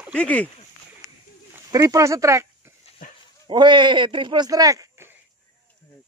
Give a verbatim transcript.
Iki. Triple strike. Woi, triple strike.